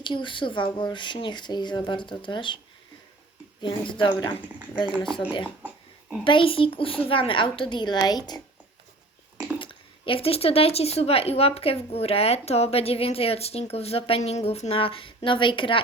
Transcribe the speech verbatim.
I usuwał, bo już nie chcę jej za bardzo też. Więc dobra, wezmę sobie. Basic usuwamy, auto delete. Jak ktoś to dajcie suba i łapkę w górę, to będzie więcej odcinków z openingów na nowej krainie.